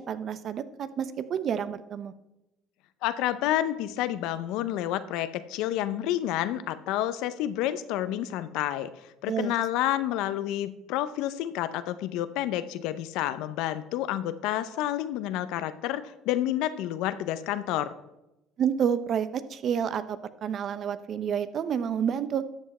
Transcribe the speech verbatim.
cepat merasa dekat meskipun jarang bertemu? Keakraban bisa dibangun lewat proyek kecil yang ringan atau sesi brainstorming santai. Yes. Perkenalan melalui profil singkat atau video pendek juga bisa membantu anggota saling mengenal karakter dan minat di luar tugas kantor. Tentu, proyek kecil atau perkenalan lewat video itu memang membantu.